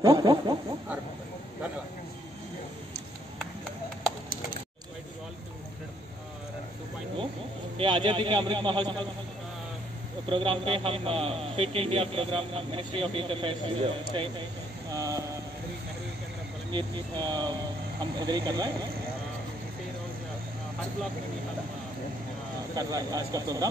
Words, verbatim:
धन्यवाद। ये आज़ादी के अमृत महोत्सव प्रोग्राम पे हम fit India programme ministry of youth affairs से हम इधर ही कर रहे हैं, हर ब्लॉक में भी हम कर रहे हैं आज का प्रोग्राम।